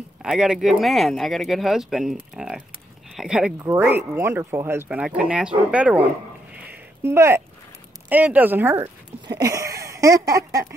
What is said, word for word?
I got a good man. I got a good husband. Uh, I got a great, wonderful husband. I couldn't ask for a better one. But it doesn't hurt.